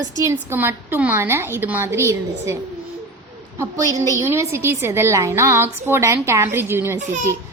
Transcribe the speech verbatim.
கிறிஸ்டியன்ஸ்க்கு மட்டுமான இது மாதிரி இருந்துச்சு. அப்போ இருந்த universities எதெல்லாம்னா Oxford and Cambridge university.